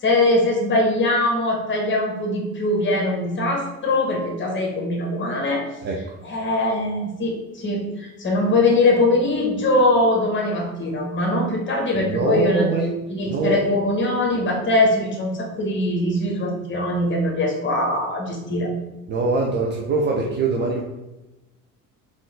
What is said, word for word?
Se, se sbagliamo a tagliare un po' di più viene un disastro perché già sei combinato male. Ecco. Eh, sì, sì, se non puoi venire pomeriggio, domani mattina, ma non più tardi perché poi io No, pre- inizio le no, comunioni, battesimi, c'è un sacco di, di situazioni che non riesco a, a gestire. no, Anto, non si preoccupa perché io domani